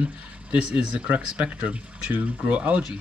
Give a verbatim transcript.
This is the correct spectrum to grow algae.